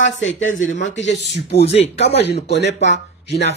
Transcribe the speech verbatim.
certains éléments que j'ai supposés. Quand moi je ne connais pas, je n'affirme